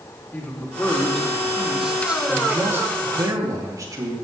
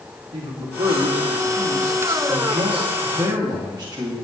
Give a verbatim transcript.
Even the birds and beasts are not their lives to